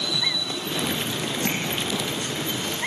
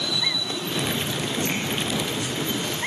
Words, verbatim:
(no speech)